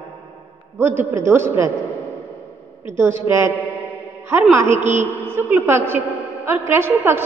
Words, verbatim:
बुध प्रदोष व्रत। प्रदोष व्रत हर माह की शुक्ल पक्ष और कृष्ण पक्ष